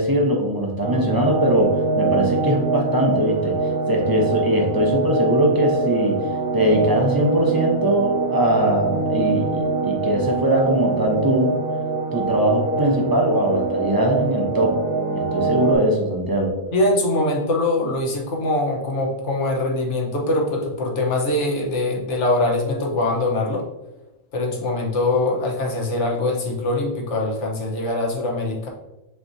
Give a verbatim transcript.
decirlo, como lo estás mencionando, pero me parece que es bastante, ¿viste? O sea, estoy, y estoy súper seguro que si te dedicaras cien por ciento a, y, y que ese fuera como tal tu, tu trabajo principal, wow, estarías en el top. Estoy seguro de eso, Santiago. Y en su momento lo, lo hice como, como, como de rendimiento, pero por, por temas de, de, de laborales me tocó abandonarlo. Pero en su momento alcancé a hacer algo del ciclo olímpico, alcancé a llegar a Sudamérica.